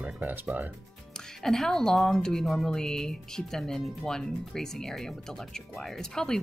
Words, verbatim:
when I pass by. And how long do we normally keep them in one grazing area with electric wire? It's probably